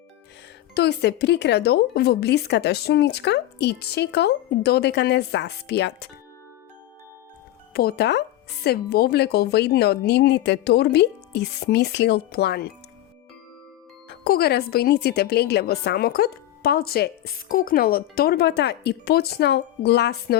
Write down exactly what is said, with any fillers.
Тој се прикрадол во блиската шумичка и чекал додека не заспијат. Потоа се вовлекол во една од нивните торби и смислил план. Кога разбойниците влегле во самокот, Палче скокнал од торбата и почнал гласно